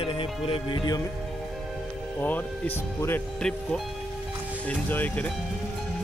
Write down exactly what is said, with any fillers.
रहे पूरे वीडियो में और इस पूरे ट्रिप को एंजॉय करें।